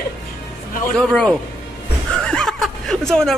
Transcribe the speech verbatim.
Go bro. Unsa man